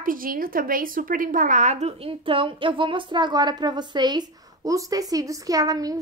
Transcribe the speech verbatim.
rapidinho também, super embalado. Então, eu vou mostrar agora pra vocês os tecidos que ela me